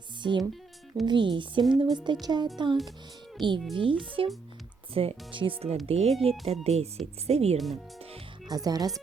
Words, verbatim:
сім, вісім не вистачає, так. І вісім – це числа дев'ять та десять. Все вірно. А зараз